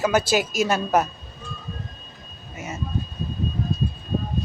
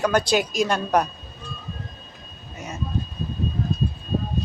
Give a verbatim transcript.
ka ma-check-inan ba? Ayan.